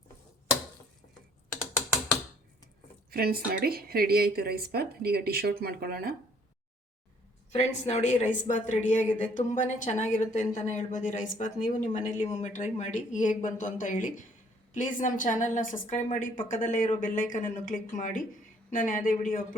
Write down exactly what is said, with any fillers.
Friends ನೋಡಿ ready ಆಯಿತು rice Baat. ಈಗ ಡಿಶ್ ಔಟ್ ಮಾಡ್ಕೊಳ್ಳೋಣ. ಫ್ರೆಂಡ್ಸ್ ನೋಡಿ ರೈಸ್ ಬಾತ್ ರೆಡಿಯಾಗಿದೆ. ತುಂಬಾ ಚೆನ್ನಾಗಿರುತ್ತೆ ಅಂತಲೇ ಹೇಳ್ಬೋದು ಈ ರೈಸ್ ಬಾತ್. ನೀವು ನಿಮ್ಮ ಮನೇಲಿ ಒಮ್ಮೆ ಟ್ರೈ ಮಾಡಿ ಹೇಗೆ ಬಂತು ಅಂತ ಹೇಳಿ. ಪ್ಲೀಸ್ ನಮ್ಮ ಚಾನಲ್ನ ಸಬ್ಸ್ಕ್ರೈಬ್ ಮಾಡಿ, ಪಕ್ಕದಲ್ಲೇ ಇರೋ ಬೆಲ್ಲೈಕನನ್ನು ಕ್ಲಿಕ್ ಮಾಡಿ. ನಾನು ಯಾವುದೇ ವಿಡಿಯೋ